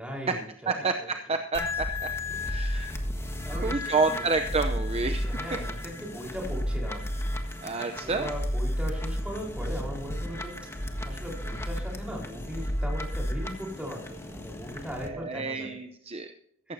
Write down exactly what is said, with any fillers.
Right, right, right, right. আমি খুবই চমৎকার একটা মুভি। হ্যাঁ, রিসেন্টলি বইটা পড়ছিলাম। আচ্ছা। বইটা বইটা শেষ করার পরে আমার মনে হলো যে আসলে বইটার সাথে না মুভি তেমন একটা রিলেট করতে পারতেছি না। মুভিটা আরেকবার দেখা এই যাক। যে